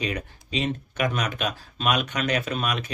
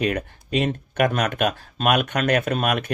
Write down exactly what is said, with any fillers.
खेड़ इन कर्नाटका, मालखंड या फिर मालखेड़